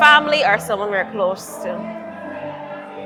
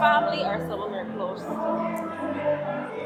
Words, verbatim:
family or someone we're close to.